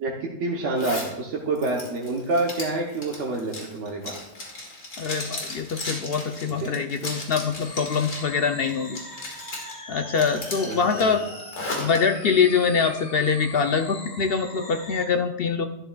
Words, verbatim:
या कितनी भी शानदार हो, उससे कोई बहस नहीं। उनका क्या है कि वो समझ लेते हैं तुम्हारी बात। अरे भाई ये तो फिर बहुत अच्छी बात रहेगी, तो उतना मतलब प्रॉब्लम्स वगैरह नहीं होगी। अच्छा, तो वहाँ का बजट के लिए जो मैंने आपसे पहले भी कहा, लगभग कितने का मतलब रखें अगर हम तीन लोग